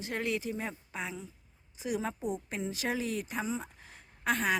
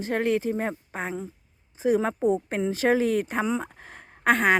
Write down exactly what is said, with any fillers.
เชอรี่ที่แม่ปางซื้อมาปลูกเป็นเชอรี่ทำอาหาร